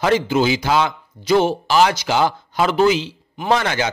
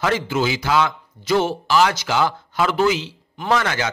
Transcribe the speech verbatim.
हरिद्रोही था, जो आज का हरदोई माना जाता है।